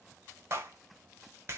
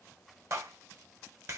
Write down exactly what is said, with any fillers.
(no speech)